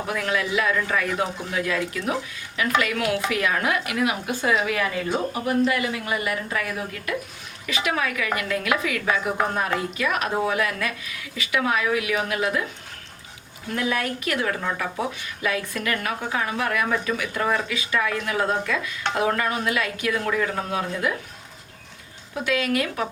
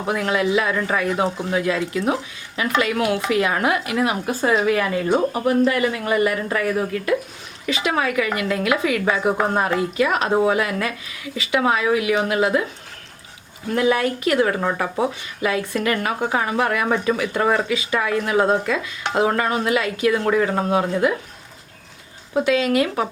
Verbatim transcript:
അപ്പോൾ നിങ്ങളെല്ലാവരും ട്രൈ ചെയ്ത് നോക്കുമെന്ന് വിചാരിക്കുന്നു. ഞാൻ ഫ്ലെയിം ഓഫ് ചെയ്യാണ്. ഇനി നമുക്ക് സെർവ് ചെയ്യാനേ ഉള്ളൂ. അപ്പോൾ എന്തായാലും നിങ്ങളെല്ലാവരും ട്രൈ ചെയ്ത് നോക്കിയിട്ട് ഇഷ്ടമായി കഴിഞ്ഞിട്ടുണ്ടെങ്കിൽ ഫീഡ്ബാക്കൊക്കെ ഒന്ന് അറിയിക്കുക. അതുപോലെ തന്നെ ഇഷ്ടമായോ ഇല്ലയോ എന്നുള്ളത് ഒന്ന് ലൈക്ക് ചെയ്ത് വിടണം കേട്ടോ. അപ്പോൾ ലൈക്സിൻ്റെ എണ്ണമൊക്കെ കാണുമ്പോൾ അറിയാൻ പറ്റും എത്ര പേർക്ക് ഇഷ്ടമായി എന്നുള്ളതൊക്കെ. അതുകൊണ്ടാണ് ഒന്ന് ലൈക്ക് ചെയ്തും കൂടി വിടണം എന്ന് പറഞ്ഞത്. അപ്പോൾ തേങ്ങയും